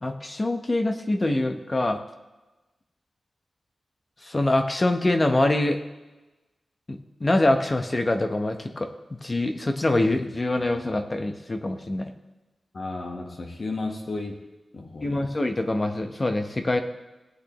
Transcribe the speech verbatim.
アクション系が好きというか、そのアクション系の周り、なぜアクションしてるかとかも結構じ、そっちの方が重要な要素だったりするかもしれない。ああ、なんかそのヒューマンストーリーの方ヒューマンね。ストーリーとか、まあ、そそうね、世界